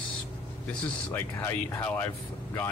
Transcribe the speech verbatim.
this is like how you, how I've gone